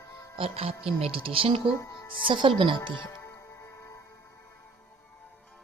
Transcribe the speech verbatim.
और आपके मेडिटेशन को सफल बनाती है।